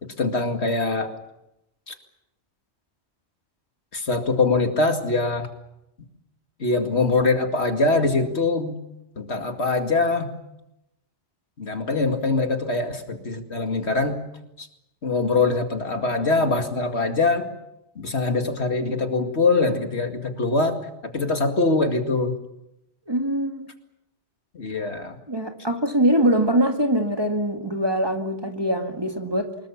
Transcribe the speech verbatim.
Itu tentang kayak suatu komunitas dia dia ngobrolin apa aja di situ, tentang apa aja. Nah, makanya makanya mereka tuh kayak seperti dalam lingkaran ngobrolin apa, apa aja, bahas tentang apa aja. Misalnya besok hari ini kita kumpul, nanti kita, kita keluar, tapi tetap satu kayak gitu. Hmm. Iya. Ya, aku sendiri belum pernah sih dengerin dua lagu tadi yang disebut.